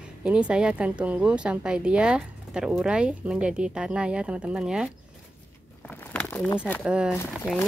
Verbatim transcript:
Ini saya akan tunggu sampai dia terurai menjadi tanah ya teman-teman ya. Ini satu uh, yang ini